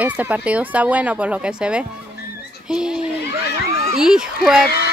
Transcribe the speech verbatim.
Este partido está bueno por lo que se ve. ¡Hijo de...